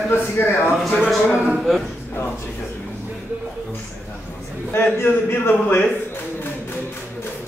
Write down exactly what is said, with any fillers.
Evet, bir de, bir de buradayız.